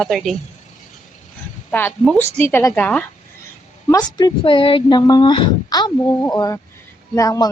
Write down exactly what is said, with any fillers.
Saturday. But mostly talaga, mas preferred ng mga amo or ng mga